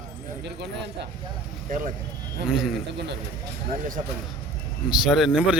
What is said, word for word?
సరే నెంబర్